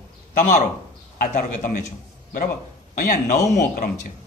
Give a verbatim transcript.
તમારો આ ધારો કે તમે છો, બરાબર. અહીંયા નવમો ક્રમ છે,